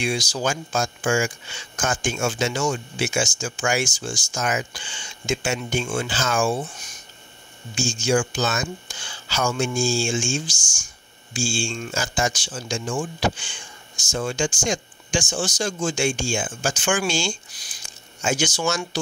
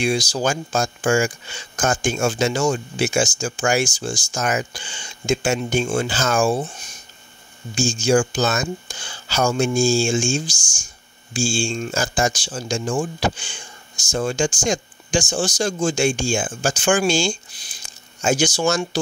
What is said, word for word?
use one pot per cutting of the node because the price will start depending on how big your plant, how many leaves being attached on the node. So that's it. That's also a good idea. But for me, I just want to